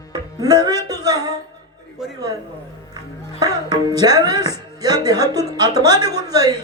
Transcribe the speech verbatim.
नव्हे तुझा हा परिवार. ज्यावेळेस या देहातून आत्मा निघून जाईल